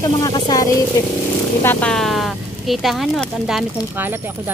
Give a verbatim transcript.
Sa mga kasari, ipapakitahan no, at ang dami kong kalat. Ako